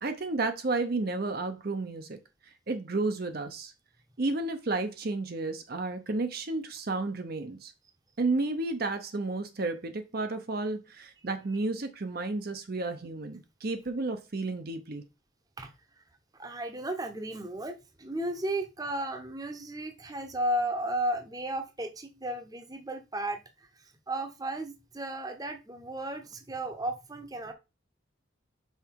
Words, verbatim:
I think that's why we never outgrow music. It grows with us. Even if life changes, our connection to sound remains. And maybe that's the most therapeutic part of all, that music reminds us we are human, capable of feeling deeply. I do not agree more. Music, uh, music has a, a way of touching the visible part of us uh, that words uh, often cannot.